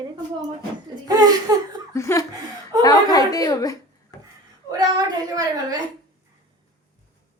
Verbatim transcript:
তাও খাইতেই হবে, ওরা আমার ঠেকে মারি ফেলবে।